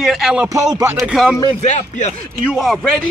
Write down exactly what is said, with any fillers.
and Alapo about to come and zap ya. You already